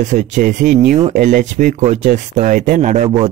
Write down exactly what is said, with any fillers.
వచ్చేసి new LHP coaches తో అయితే నడవబోతుంది.